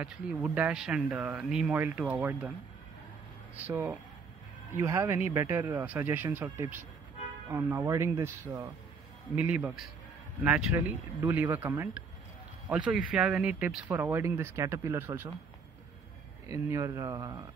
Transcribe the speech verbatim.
Actually wood ash and uh, neem oil to avoid them. So you have any better uh, suggestions or tips on avoiding this uh, mealybugs? Naturally, do leave a comment. Also, if you have any tips for avoiding these caterpillars also in your uh,